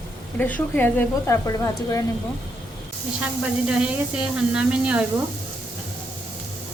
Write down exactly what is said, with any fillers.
এটা শুকিয়ে যাইব, তারপরে ভাজি করে নেব। শাক ভাজিটা হয়ে গেছে, নামে নিয়ে হইব।